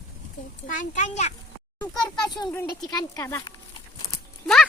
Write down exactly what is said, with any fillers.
Kan kan ya. Tukar pas undur de cikan ka ba. Ba.